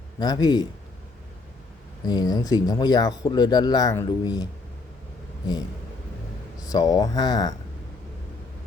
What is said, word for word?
นะพี่นี่หนังสิงห์คำพยาคุดเลยด้านล่างดูมีนี่สอห้า